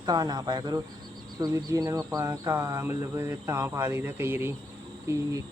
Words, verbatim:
ਤਾਂ ਨਾ ਪਾਇਆ ਕਰੋ। ਸੋ ਵੀਰ ਜੀ ਇਹਨਾਂ ਨੂੰ ਆਪਾਂ ਘਾਹ ਮਤਲਬ ਤਾਂ ਪਾ ਲਈਦਾ ਕਈ ਵਾਰੀ ਕਿ